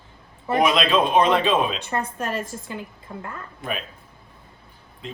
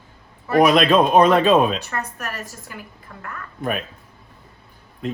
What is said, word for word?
Or, or let go, or, or let go of it. Trust that it's just going to come back. Right.